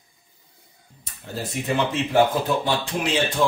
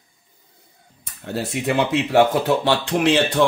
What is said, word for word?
And then see my people have cut up my tomato.